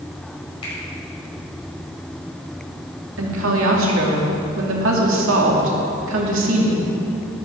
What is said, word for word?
And Cagliostro, when the puzzle's solved, come to see me.